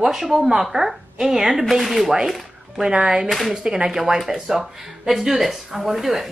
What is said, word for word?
washable marker and baby wipe when I make a mistake and I can wipe it. So let's do this. I'm gonna do it.